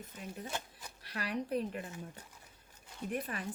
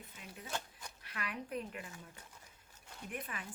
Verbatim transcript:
డిఫరెంట్గా hand painted అనమాట. ఇదే ఫ్యాన్సీ